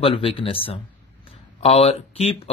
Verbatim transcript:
weakness or keep